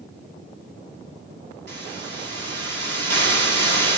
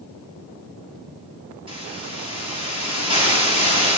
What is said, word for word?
(no speech)